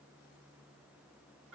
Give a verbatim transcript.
(no speech)